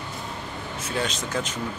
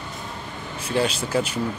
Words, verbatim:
Figaste sacados foi uma